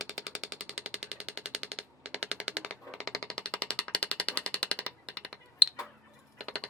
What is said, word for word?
(no speech)